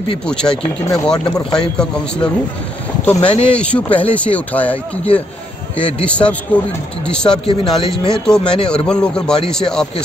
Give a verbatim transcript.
भी पूछा है क्योंकि मैं वार्ड नंबर फाइव का काउंसलर हूँ, तो मैंने इशू पहले से उठाया क्योंकि डी साहब को भी डी साहब के भी नॉलेज में है, तो मैंने अर्बन लोकल बॉडी से आपके